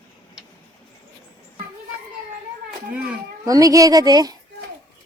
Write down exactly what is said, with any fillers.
Mummy घे ग ते.